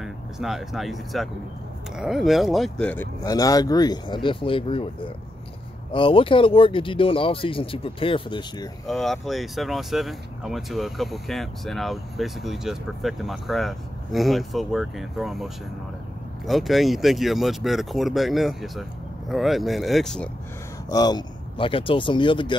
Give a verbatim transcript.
It's not it's not easy to tackle me. All right, man, I like that, and I agree. I definitely agree with that. Uh, what kind of work did you do in the off season to prepare for this year? Uh, I played seven on seven. I went to a couple camps, and I basically just perfected my craft, mm-hmm. like footwork and throwing motion and all that. Okay, and you think you're a much better quarterback now? Yes, sir. All right, man, excellent. Um, like I told some of the other guys.